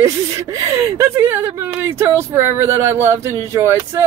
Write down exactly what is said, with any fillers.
That's another movie, Turtles Forever, that I loved and enjoyed. So